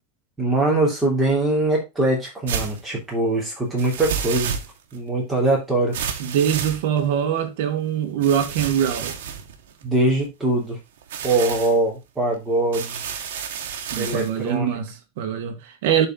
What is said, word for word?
Mano, eu sou bem eclético, mano. Tipo, eu escuto muita coisa, muito aleatório, Desde o forró até um rock and roll. desde tudo. Forró, pagode, O pagode é eletrônica. massa. o Pagode é... é